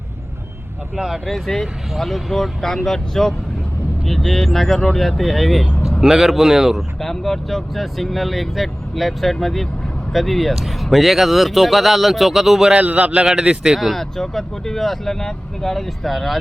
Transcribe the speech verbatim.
आपला ॲड्रेस आहे वालूज रोड कामगार चौक, की जे नगर रोड जाते हायवे नगर पुणे रोड कामगार चौकच्या सिग्नल एक्झॅक्ट लेफ्ट साइड मध्ये कधीही असतं. म्हणजे एखादं जर चौकात आलं चौकात उभं राहिलं तर आपल्या गाडी दिसते इथून. चौकात कुठेही असलं ना गाडी दिसतात.